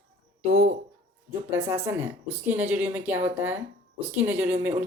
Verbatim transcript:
तो जो प्रशासन है उसकी नज़रियों में क्या होता है, उसकी नज़रियों में उन